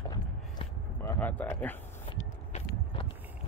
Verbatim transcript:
Kumaha tayo.